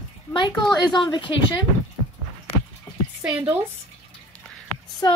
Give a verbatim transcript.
Michael is on vacation. Sandals. So